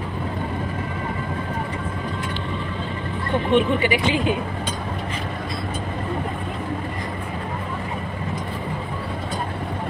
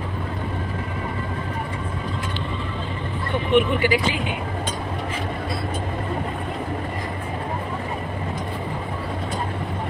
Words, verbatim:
खूब घूर घूर के देख ली।